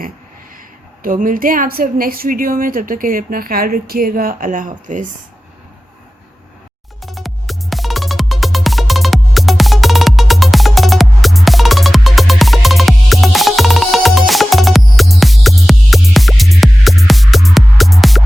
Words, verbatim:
तो मिलते हैं आप सब नेक्स्ट वीडियो में, तब तक के लिए अपना ख्याल रखिएगा। अल्लाह हाफिज़।